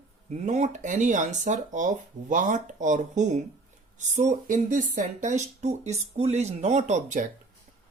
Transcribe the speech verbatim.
not any answer of what or whom. So in this sentence, to school is not object.